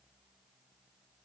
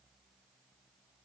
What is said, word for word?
(no speech)